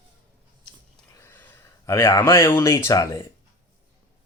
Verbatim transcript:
હવે આમાં એવું નહીં ચાલે